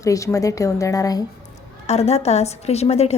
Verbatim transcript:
फ्रीजमध्ये ठेवून देणार आहे. अर्धा तास फ्रीजमध्ये ठेव